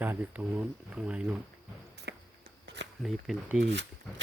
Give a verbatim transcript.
จานอยู่ตรงนู้นข้างในนู้นนี่เป็นที่